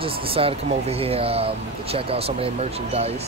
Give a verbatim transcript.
Just decided to come over here um, to check out some of their merchandise.